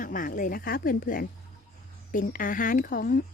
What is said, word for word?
มากๆเลยนะคะเพื่อนๆเป็นอาหารของ